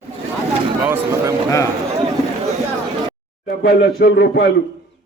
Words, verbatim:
డెబ్బై లక్షల రూపాయలు